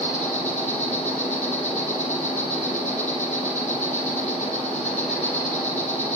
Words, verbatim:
(no speech)